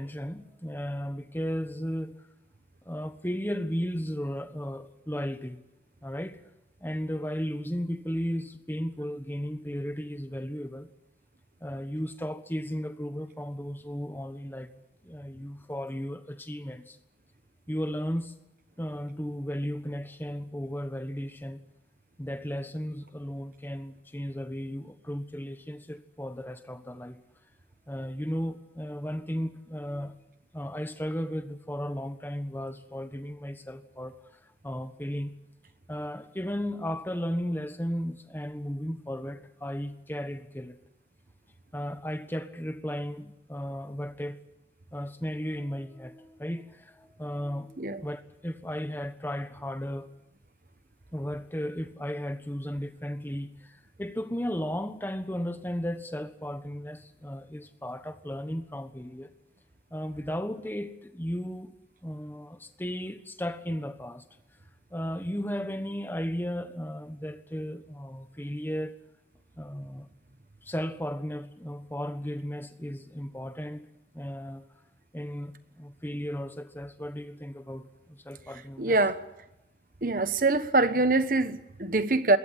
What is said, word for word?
attention uh, because uh, uh, failure builds uh, loyalty. All right, and while losing people is painful, gaining clarity is valuable. Uh, you stop chasing approval from those who only like uh, you for your achievements. You learn uh, to value connection over validation. That lessons alone can change the way you approach relationship for the rest of the life. Uh, you know, uh, one thing uh, uh, I struggled with for a long time was forgiving myself for uh, failing. Uh, even after learning lessons and moving forward, I carried guilt. Uh, I kept replying, uh, "What if?" Uh, scenario in my head, right? Uh, Yeah. what if I had tried harder? What uh, if I had chosen differently? It took me a long time to understand that self forgiveness uh, is part of learning from failure. Uh, without it, you uh, stay stuck in the past. Uh, you have any idea uh, that uh, uh, failure, uh, self forgiveness is important uh, in failure or success? What do you think about self forgiveness? Yeah, yeah. Self forgiveness is difficult